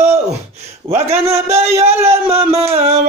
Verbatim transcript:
Wakana be yole mama.